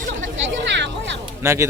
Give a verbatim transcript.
Nakita